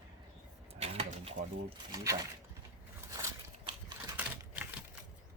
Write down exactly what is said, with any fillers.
เดี๋ยวผมขอดูนี้ก่อน